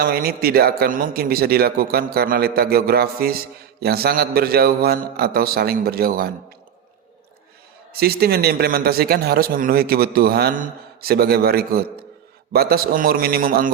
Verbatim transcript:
ini tidak akan mungkin bisa dilakukan karena letak geografis yang sangat berjauhan atau saling berjauhan. Sistem yang diimplementasikan harus memenuhi kebutuhan sebagai berikut. Batas umur minimum anggota